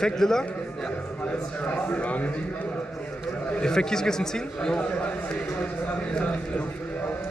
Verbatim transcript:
Effekt Lilla? Ja. Effekt Kiesel zum Ziehen? Ja.